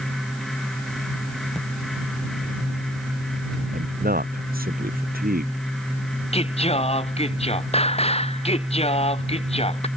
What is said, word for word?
and not simply fatigue. Good job, good job, good job, good job.